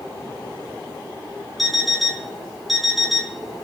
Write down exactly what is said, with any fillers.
(no speech)